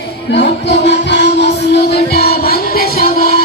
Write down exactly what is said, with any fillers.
রক্তমাখা মসনদটা ভাঙতে সবাই